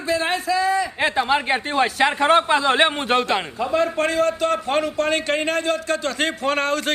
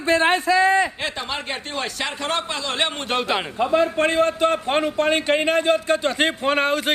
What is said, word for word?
બેરાય છે એ તમાર ઘેરથી હોશિયાર ખરો પાછો લે હું જઉં તાણ ખબર પડી હોત તો ફોન ઉપાડીને કઈ ના જોત કે ચોથી ફોન આવશે